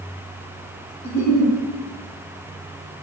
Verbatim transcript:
(no speech)